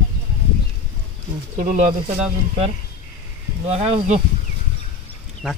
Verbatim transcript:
చూడు లోపల సార్ లోగా